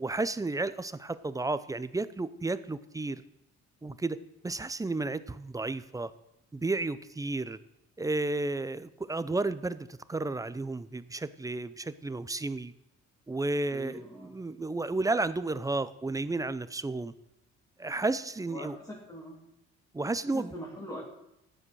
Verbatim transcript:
وحاسس إن العيال أصلًا حتى ضعاف، يعني بياكلوا بياكلوا كتير وكده، بس حاسس إن مناعتهم ضعيفة، بيعيوا كتير، آآ ك أدوار البرد بتتكرر عليهم ب بشكل بشكل موسمي، و أيوه آه. م و والعيال عندهم إرهاق ونايمين على نفسهم، حاسس إن وأساسًا وحاسس إن أساسًا هو في محله أكل.